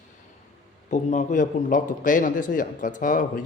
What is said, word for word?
ปุ่มnó cứปุ่m lọc tục cái nó thế sao cả thao